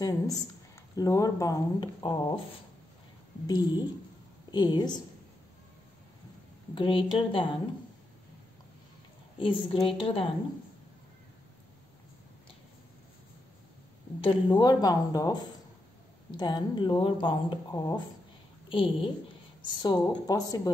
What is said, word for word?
since lower bound of B is greater than is greater than the lower bound of than lower bound of A, so possible